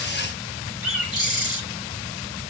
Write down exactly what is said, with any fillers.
(no speech)